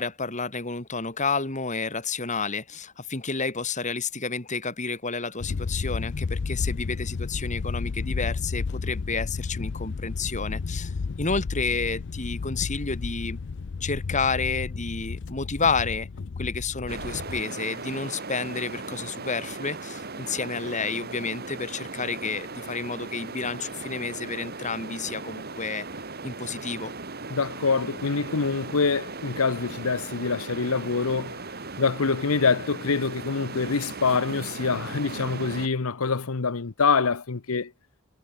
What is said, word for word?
a parlarne con un tono calmo e razionale, affinché lei possa realisticamente capire qual è la tua situazione, anche perché se vivete situazioni economiche diverse potrebbe esserci un'incomprensione. Inoltre ti consiglio di cercare di motivare quelle che sono le tue spese e di non spendere per cose superflue insieme a lei, ovviamente, per cercare che di fare in modo che il bilancio a fine mese per entrambi sia comunque in positivo. D'accordo, quindi comunque in caso decidessi di lasciare il lavoro, da quello che mi hai detto, credo che comunque il risparmio sia, diciamo così, una cosa fondamentale affinché